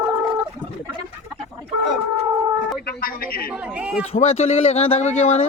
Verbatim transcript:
সবাই চলে গেলে এখানে থাকবে কে মানে?